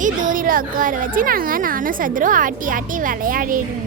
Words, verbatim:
தூரியில் உட்கார வச்சு நாங்கள் நானும் சதுரும் ஆட்டி ஆட்டி விளையாடிட்டு